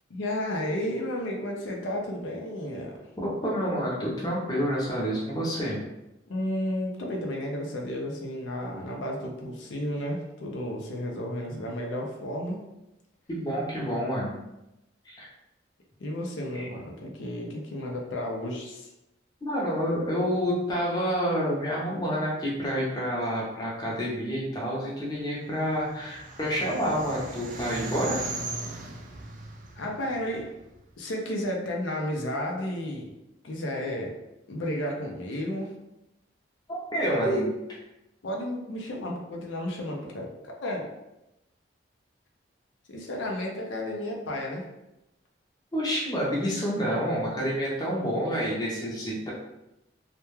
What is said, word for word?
E aí, meu amigo, como é que você tá? Tudo bem? Opa, meu mano, tudo tranquilo, graças a Deus, com você. Hum, tô bem também, né? Graças a Deus, assim, na, na base do possível, né? Tudo se resolvendo assim, da melhor forma. Que bom, que bom, mano. E você, meu mano, o que é que, o que é que manda pra hoje? Mano, eu, eu tava me arrumando aqui pra ir pra lá, pra academia e tal, e te liguei pra, pra chamar, mano. Tu tá aí embora? Rapaz, se você quiser terminar a amizade e quiser brigar comigo, É, mano. pode, pode me chamar, pra continuar me chamando, porque, cara, sinceramente, a academia é paia, né? Oxi, mano, diga isso não, a academia é tão bom aí, necessita.